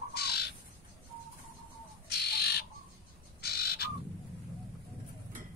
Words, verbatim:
(no speech)